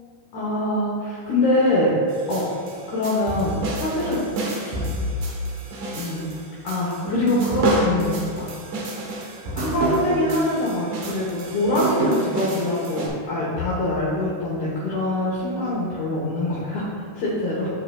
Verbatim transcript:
아 근데 어 그러면 선생님 음. 아 그리고 그거는 있었다. 학원 선생님 하시잖아. 그래도 노란색 직업이라고 알 다들 알고 있던데 그런 순간은 별로 없는 거야? 실제로?